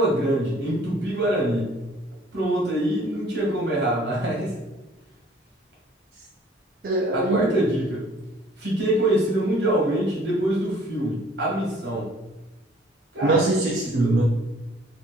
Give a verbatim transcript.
Grande, em Tupi-Guarani. Pronto, aí não tinha como errar mais. É, a quarta dica. Fiquei conhecida mundialmente depois do filme A Missão. Cara, não sei se é esse filme, não.